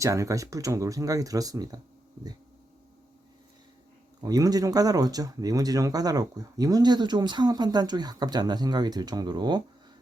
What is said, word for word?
있지 않을까 싶을 정도로 생각이 들었습니다. 네. 어, 이 문제 좀 까다로웠죠. 네, 이 문제 좀 까다로웠고요. 이 문제도 조금 상황 판단 쪽에 가깝지 않나 생각이 들 정도로